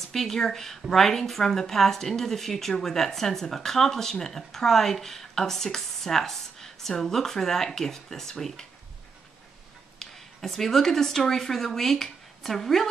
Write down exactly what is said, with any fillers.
figure riding from the past into the future with that sense of accomplishment, of pride, of success. So look for that gift this week. As we look at the story for the week, it's a really